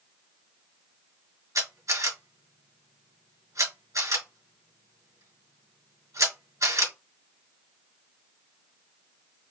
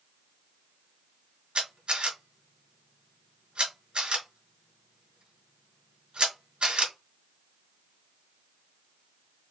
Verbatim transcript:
(no speech)